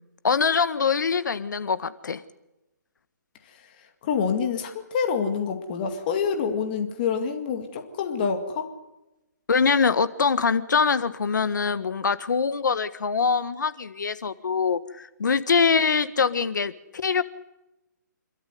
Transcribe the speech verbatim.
어느 정도 일리가 있는 것 같아. 그럼 언니는 상태로 오는 것보다 소유로 오는 그런 행복이 조금 더 커? 왜냐면 어떤 관점에서 보면은 뭔가 좋은 거를 경험하기 위해서도 물질적인 게 필요,